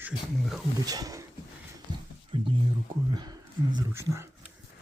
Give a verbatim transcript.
Щось не виходить однією рукою незручно.